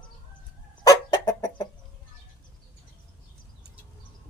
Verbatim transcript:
(no speech)